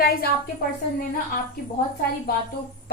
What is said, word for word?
guys आपके person ने ना आपकी बहुत सारी बातों